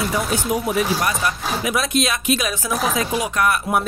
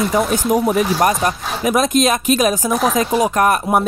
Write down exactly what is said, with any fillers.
Então esse novo modelo de base, tá? Lembrando que aqui, galera, você não consegue colocar uma